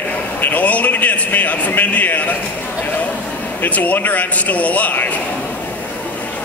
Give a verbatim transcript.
And don't hold it against me. I'm from Indiana. You know, it's a wonder I'm still alive.